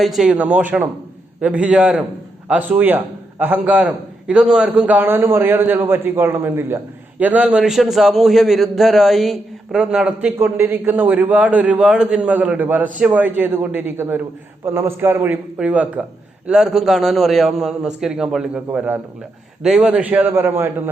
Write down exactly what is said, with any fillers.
ചെയ്യുന്ന മോഷണം, വ്യഭിചാരം, അസൂയ, അഹങ്കാരം, ഇതൊന്നും ആർക്കും കാണാനും അറിയാനും ചിലപ്പോൾ പറ്റിക്കൊള്ളണമെന്നില്ല. എന്നാൽ മനുഷ്യൻ സാമൂഹ്യ വിരുദ്ധരായി നടത്തിക്കൊണ്ടിരിക്കുന്ന ഒരുപാട് ഒരുപാട് തിന്മകളുണ്ട്, പരസ്യമായി ചെയ്തുകൊണ്ടിരിക്കുന്ന ഒരു. ഇപ്പം നമസ്കാരം ഒഴി ഒഴിവാക്കുക എല്ലാവർക്കും കാണാനും അറിയാം, നമസ്കരിക്കാൻ പള്ളിക്കൊക്കെ വരാറില്ല. ദൈവനിഷേധപരമായിട്ട്